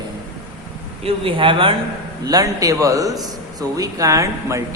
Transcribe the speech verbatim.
If we haven't learned tables, so we can't multiply.